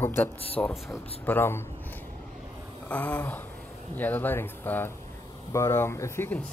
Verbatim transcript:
Hope that sort of helps. But um uh yeah, the lighting's bad, but um if you can